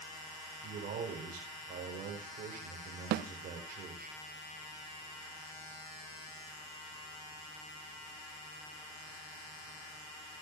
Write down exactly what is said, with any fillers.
would always, by a large portion of the members of that church,